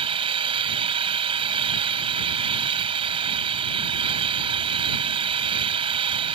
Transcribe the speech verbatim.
(no speech)